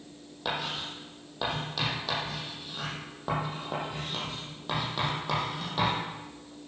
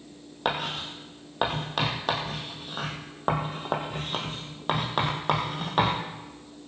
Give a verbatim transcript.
(no speech)